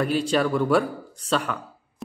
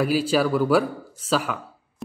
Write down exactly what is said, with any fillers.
भागिले चार बरोबर सहा.